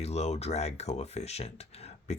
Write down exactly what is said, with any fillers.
low drag coefficient,